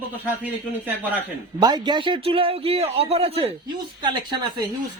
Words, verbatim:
সাথী electronics একবার আসেন ভাই। গ্যাসের চুলায়ও কি অফার আছে? হিউজ কালেকশন আছে, হিউজ